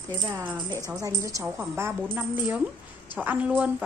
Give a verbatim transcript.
Thế là mẹ cháu dành cho cháu khoảng ba bốn năm miếng. Cháu ăn luôn.